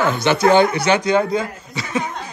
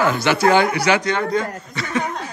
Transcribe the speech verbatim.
Is that the, is that the idea?